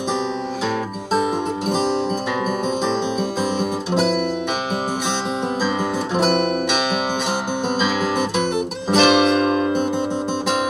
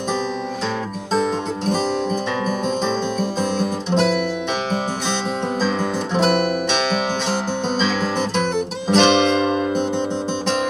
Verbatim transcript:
(no speech)